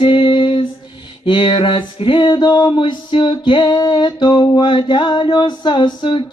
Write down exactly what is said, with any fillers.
ir atskrido musiukė, to uodelio sasukė.